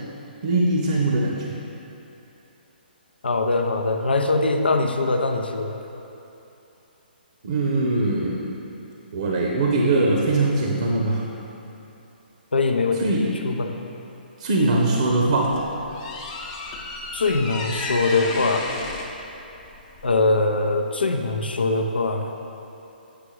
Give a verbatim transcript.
历历在目的感觉。好的，好的，来兄弟，到你出了，到你出了。嗯，我来，我给个非常简单的吧。可以，没问题，出吧。最难说的话，最难说的话，呃，最难说的话，